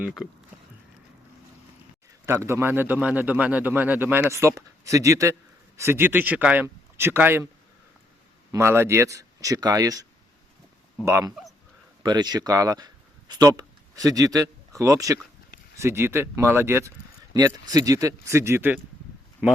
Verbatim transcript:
Так, до мене, до мене, до мене, до мене, до мене. Стоп! Сидіти! Сидіти і чекаємо. Чекаємо. Молодець. Чекаєш. Бам. Перечекала. Стоп! Сидіти. Хлопчик. Сидіти. Молодець. Ні, сидіти. Сидіти.